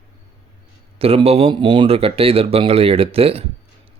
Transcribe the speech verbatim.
திரும்பவும் மூன்று கட்டை தர்ப்பங்களை எடுத்து